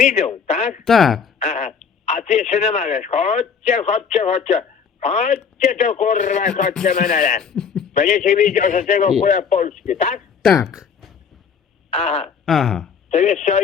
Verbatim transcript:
Відео, так? Так. Ага. А ти ще не маєш. Хоче, хоче, хоче. Хоче то, kurwa, хоче мене. Będziecie widział, że tego chuja Polski, tak? Tak. Aha. Aha. To jest co